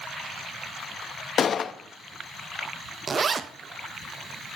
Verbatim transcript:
(no speech)